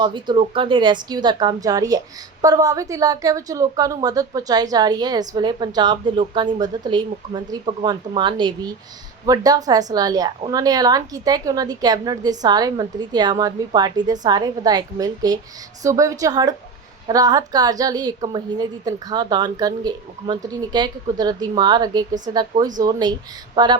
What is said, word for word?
ਪ੍ਰਭਾਵਿਤ ਲੋਕਾਂ ਦੇ ਰੈਸਕਿਊ ਦਾ ਕੰਮ ਜਾਰੀ ਹੈ। ਪ੍ਰਭਾਵਿਤ ਇਲਾਕੇ ਵਿੱਚ ਲੋਕਾਂ ਨੂੰ ਮਦਦ ਪਹੁੰਚਾਈ ਜਾ ਰਹੀ ਹੈ। ਇਸ ਵੇਲੇ ਪੰਜਾਬ ਦੇ ਲੋਕਾਂ ਦੀ ਮਦਦ ਲਈ ਮੁੱਖ ਮੰਤਰੀ ਭਗਵੰਤ ਮਾਨ ਨੇ ਵੀ ਵੱਡਾ ਫੈਸਲਾ ਲਿਆ। ਉਹਨਾਂ ਨੇ ਐਲਾਨ ਕੀਤਾ ਹੈ ਕਿ ਉਹਨਾਂ ਦੀ ਕੈਬਨਿਟ ਦੇ ਸਾਰੇ ਮੰਤਰੀ ਤੇ ਆਮ ਆਦਮੀ ਪਾਰਟੀ ਦੇ ਸਾਰੇ ਵਿਧਾਇਕ ਮਿਲ ਕੇ ਸੂਬੇ ਵਿੱਚ ਹੜ੍ਹ ਰਾਹਤ ਕਾਰਜਾਂ ਲਈ ਇੱਕ ਮਹੀਨੇ ਦੀ ਤਨਖਾਹ ਦਾਨ ਕਰਨਗੇ। ਮੁੱਖ ਮੰਤਰੀ ਨੇ ਕਿਹਾ ਕਿ ਕੁਦਰਤ ਦੀ ਮਾਰ ਅੱਗੇ ਕਿਸੇ ਦਾ ਕੋਈ ਜ਼ੋਰ ਨਹੀਂ, ਪਰ